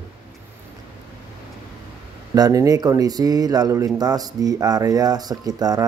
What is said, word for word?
Dan ini kondisi lalu lintas di area sekitaran